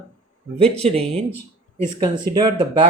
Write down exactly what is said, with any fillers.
which range is considered the back